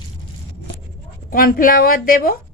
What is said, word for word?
cornflour Dev